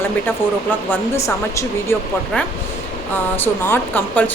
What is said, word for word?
கிளம்பிட்டா four ஓ clock வந்து சமைச்சு video போடுறேன். So not compulsory